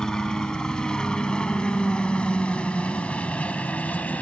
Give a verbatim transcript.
(no speech)